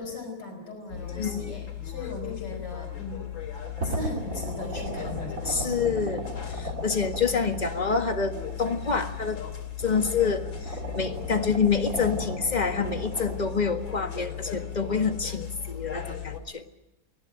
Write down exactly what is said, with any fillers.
都是很感动的东西耶，所以我就觉得嗯是很值得去看的。是，而且就像你讲哦，它的动画，它的真的是每感觉你每一帧停下来，它每一帧都会有画面，而且都会很清晰的那种感觉。